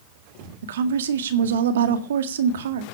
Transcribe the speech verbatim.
The conversation was all about a horse and cart.